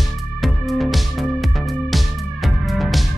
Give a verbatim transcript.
(no speech)